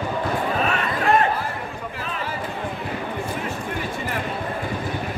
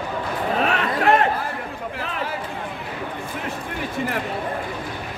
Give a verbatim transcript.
Sıçtır içine.